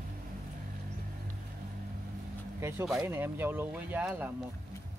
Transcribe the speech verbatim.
Cây số bảy này em giao lưu với giá là một